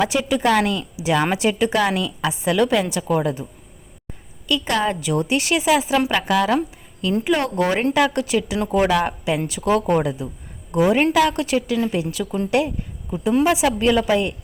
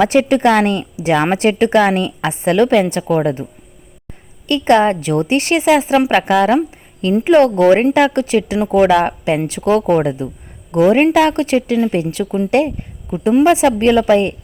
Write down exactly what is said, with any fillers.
చెట్టు కానీ జామ చెట్టు కానీ అస్సలు పెంచకూడదు. ఇక జ్యోతిష్య శాస్త్రం ప్రకారం ఇంట్లో గోరింటాకు చెట్టును కూడా పెంచుకోకూడదు. గోరింటాకు చెట్టును పెంచుకుంటే కుటుంబ సభ్యులపై